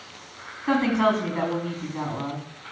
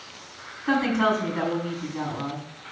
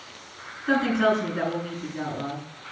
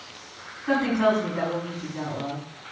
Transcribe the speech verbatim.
Something tells me that we'll meet these outlaws.